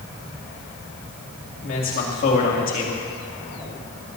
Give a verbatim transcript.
Man slumped forward on the table.